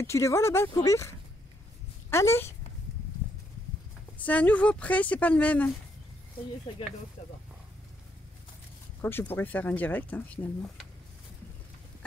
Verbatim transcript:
Tu les vois là-bas courir? Allez! C'est un nouveau pré, c'est pas le même. Ça y est, ça galope là-bas. Je crois que je pourrais faire un direct hein, finalement.